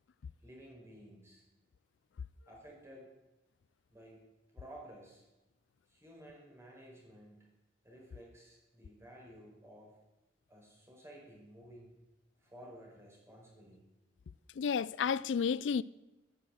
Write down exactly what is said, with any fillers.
living beings affected by progress. Human management reflects the value of a society moving forward responsibly. Yes, ultimately.